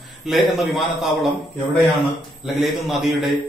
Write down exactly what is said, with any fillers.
ലേ എന്ന വിമാനത്താവളം എവിടെയാണ്, അല്ലെങ്കിൽ ഏത് നദിയുടെ